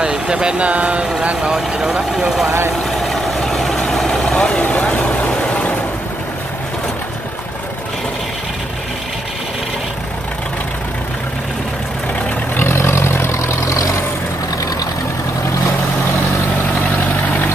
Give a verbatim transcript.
Xe ben đang rồi, chị đâu đắp vô có ai có gì quá.